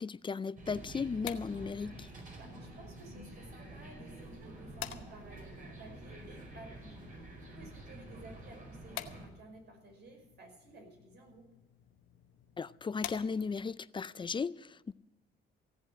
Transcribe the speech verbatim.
Et du carnet de papier, même en numérique? Bah, je pense que ce serait sympa d'essayer de les faire en parallèle, papier et appli. Du coup, est-ce que tu aurais des applis à conseiller pour un carnet partagé facile à utiliser en groupe? Alors, pour un carnet numérique partagé,